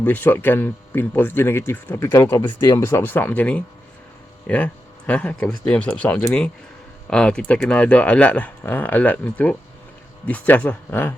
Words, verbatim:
boleh shortkan pin positif negatif. Tapi kalau kapasitor yang besar-besar macam ni, ya, ha, kapasitor yang besar-besar macam ni, uh, kita kena ada alat lah, ha, alat untuk discharge lah, ha,